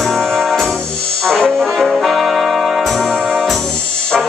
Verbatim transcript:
(no speech)